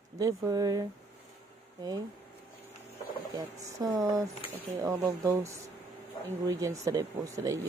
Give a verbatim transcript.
liver, okay, we got sauce, okay, all of those ingredients that I posted I